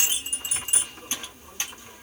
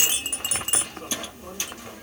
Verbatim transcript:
(no speech)